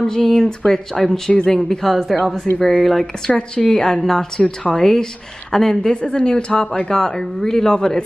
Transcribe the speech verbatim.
jeans, which I'm choosing because they're obviously very like stretchy and not too tight. And then this is a new top I got. I really love it. It's